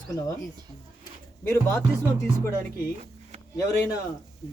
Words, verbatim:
తీసుకున్నావా? మీరు బాప్తిస్మం తీసుకోవడానికి ఎవరైనా